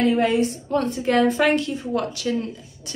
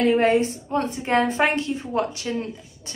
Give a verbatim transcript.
Anyways, once again, thank you for watching